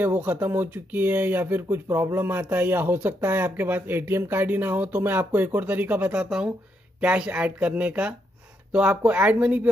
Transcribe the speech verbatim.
वो ख़त्म हो चुकी है या फिर कुछ प्रॉब्लम आता है या हो सकता है आपके पास एटीएम कार्ड ही ना हो, तो मैं आपको एक और तरीका बताता हूँ कैश ऐड करने का। तो आपको ऐड मनी पे